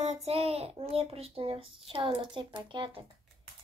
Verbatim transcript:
На цей, мені просто не вистачало на цей пакетик.